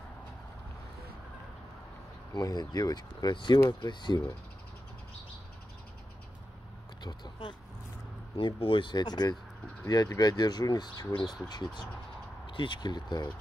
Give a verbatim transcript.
Моя девочка красивая-красивая. Кто там? Не бойся, я тебя, я тебя держу, ничего не случится. Птички летают.